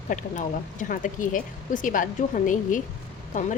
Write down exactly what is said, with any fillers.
Cut करना होगा जहाँ तक ये है। उसके बाद जो हमने ये कमर